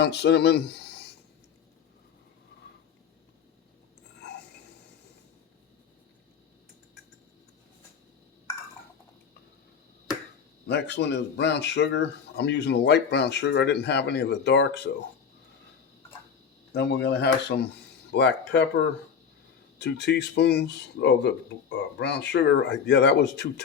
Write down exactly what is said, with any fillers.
Cinnamon. Next one is brown sugar. I'm using the light brown sugar. I didn't have any of the dark, so. Then we're going to have some black pepper, two teaspoons of the uh, brown sugar. I, yeah, that was two